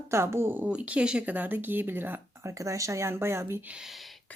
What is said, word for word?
Hatta bu iki yaşa kadar da giyebilir arkadaşlar. Yani bayağı bir